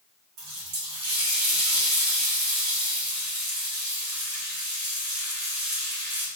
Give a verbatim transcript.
(no speech)